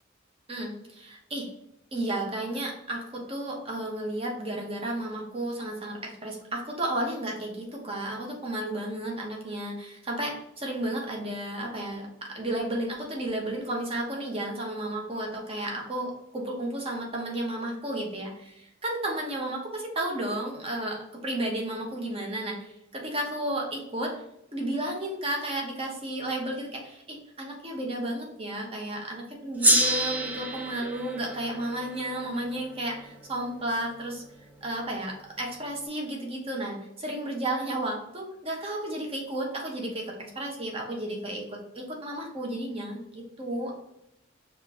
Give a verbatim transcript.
Mmm. Ih, iya kayaknya aku tuh, eee, ngelihat gara-gara mamaku sangat-sangat ekspresif aku tuh awalnya nggak kayak gitu, Kak, aku tuh pemalu banget anaknya, sampai sering banget ada, apa ya, eee, dilabelin aku tuh dilabelin kalau misalnya aku nih jalan sama mamaku atau kayak aku kumpul-kumpul sama temennya mamaku gitu ya, kan temennya mamaku pasti tahu dong, eee, kepribadian mamaku gimana. Nah, ketika aku ikut, dibilangin, Kak, kayak dikasih label gitu kayak, "Ih, anaknya beda banget ya, kayak anaknya pendiam gitu, pemalu, nggak kayak mamanya, mamanya yang kayak somplak, terus, eee, apa ya, ekspresif gitu-gitu." Nah, sering berjalannya waktu, nggak tahu aku jadi keikut, aku jadi keikut ekspresif, aku jadi keikut ikut mamaku jadinya, gitu.